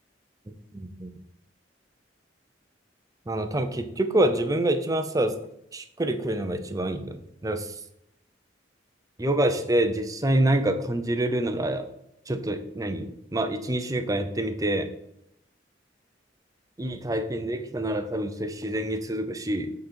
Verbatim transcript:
うん。あの、多分結局は自分が一番さ、しっくりくるのが一番いいんだ。だからすヨガして実際に何か感じれるなら、ちょっと何まあ、いち、にしゅうかんやってみて、いい体験できたなら多分それ自然に続くし、